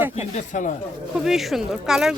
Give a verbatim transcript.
খুবই সুন্দর কালার।